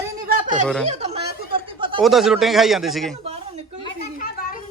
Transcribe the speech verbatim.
ਹੋਰ ਉਹ ਤਾਂ ਰੋਟੀਆਂ ਖਾਈ ਜਾਂਦੇ ਸੀਗੇ।